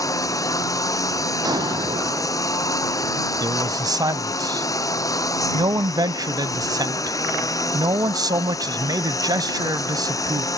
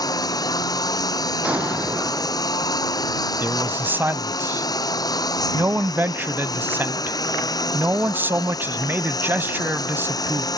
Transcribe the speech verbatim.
There was a silence. No one ventured a dissent. No one so much as made a gesture of disapproval.